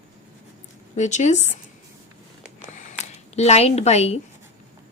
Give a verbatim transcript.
which is lined by